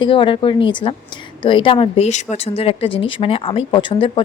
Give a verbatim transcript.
থেকে অর্ডার করে নিয়েছিলাম। তো এটা আমার বেশ পছন্দের একটা জিনিস, মানে আমি পছন্দের